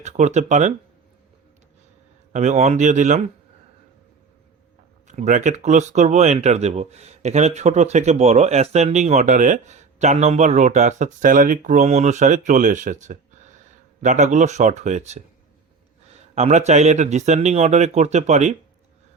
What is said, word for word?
করতে পারেন। আমি অন দিয়ে দিলাম, ব্র্যাকেট ক্লোজ করব, এন্টার দেব। এখানে ছোট থেকে বড় অ্যাসেন্ডিং অর্ডারে চার নম্বর রোটা অর্থাৎ স্যালারি ক্রম অনুসারে চলে এসেছে, ডাটাগুলো শর্ট হয়েছে। আমরা চাইলে এটা ডিসেন্ডিং অর্ডারে করতে পারি,